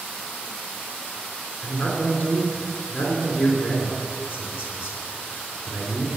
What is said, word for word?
I'm not going to, not to give them. But I need